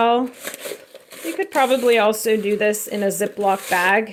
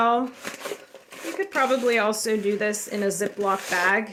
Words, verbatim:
You could probably also do this in a Ziploc bag